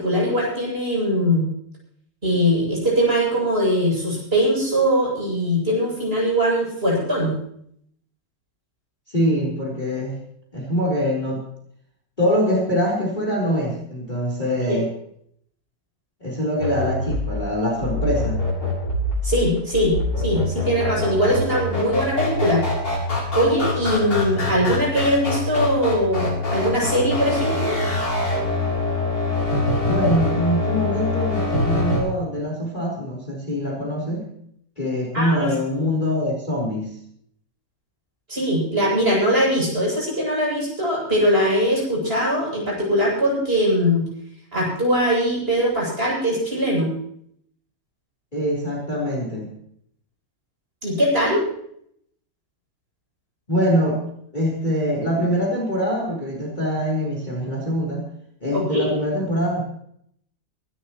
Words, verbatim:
particular igual tiene, mm, eh, este tema ahí como de suspenso y tiene un final igual fuertón. Sí, porque es como que no, todo lo que esperabas que fuera no es. Entonces, eso es lo que le da la chispa, la, la sorpresa. Sí, sí, sí, sí tienes razón. Igual es una muy buena película. Oye, ¿y mm, alguna que hayas visto, alguna serie, por ejemplo? Bueno, en este momento me estoy viendo The Last of Us, no sé si la conoces, que es como Ah, de un mundo de zombies. sí, la, mira, no la he visto, esa sí que no la he visto, pero la he escuchado en particular porque mm, actúa ahí Pedro Pascal, que es chileno. Exactamente. ¿Y qué tal? Bueno, este, la primera temporada, porque ahorita está en emisión, es la segunda, Ok, este, la primera temporada